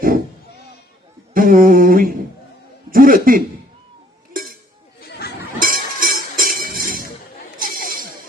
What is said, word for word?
দুই জুড়ে তিন